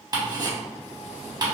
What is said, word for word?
(no speech)